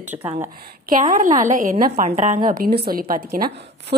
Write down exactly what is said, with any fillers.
இருக்காங்க. கேரளால என்ன பண்றாங்க அப்படின்னு சொல்லி பாத்தீங்கன்னா